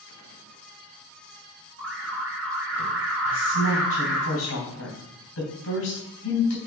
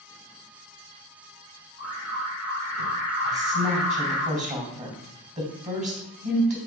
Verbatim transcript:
A snatch of the first offer, the first hint